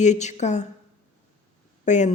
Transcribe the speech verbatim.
Печка, пен.